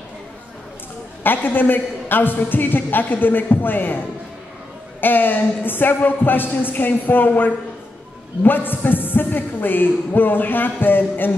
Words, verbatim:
academic, our strategic academic plan. And several questions came forward. What specifically will happen in